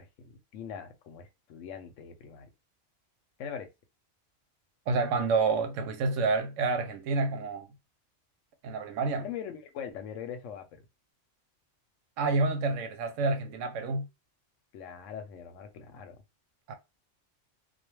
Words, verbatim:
Argentina como estudiante de primaria. ¿Qué le parece? O sea, cuando te fuiste a estudiar a Argentina, como en la primaria. Es mi, mi vuelta, mi regreso a Perú. Ah, y cuando te regresaste de Argentina a Perú. Claro, señor Omar, claro. Ah,